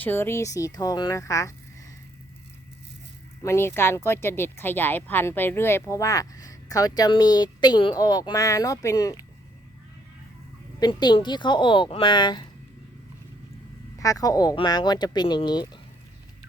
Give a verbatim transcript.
เชอรี่สีทองนะคะมณีการก็จะเด็ดขยายพันธุ์ไปเรื่อยเพราะว่าเขาจะมีติ่งออกมาเนาะเป็นเป็นติ่งที่เขาออกมาถ้าเขาออกมาก็จะเป็นอย่างนี้